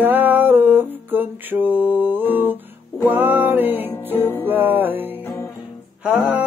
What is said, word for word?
out of control, wanting to fly high.